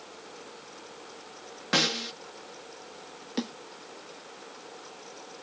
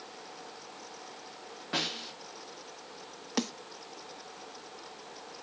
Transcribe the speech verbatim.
(no speech)